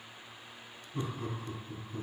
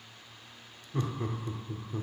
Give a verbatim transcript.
(no speech)